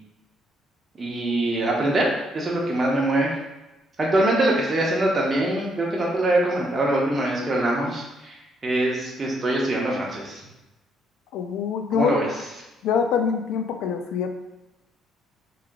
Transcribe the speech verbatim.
y aprender. Eso es lo que más me mueve. Actualmente lo que estoy haciendo también, creo que no te lo había comentado la última vez que hablamos, es que estoy estudiando francés. Uh, ¿Cómo lo yo, ves? yo también tiempo que lo estudié.